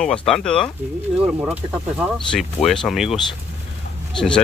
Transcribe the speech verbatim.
Bastante, ¿verdad? Sí, digo, el morral que está pesado. Sí, pues, amigos. Sinceramente.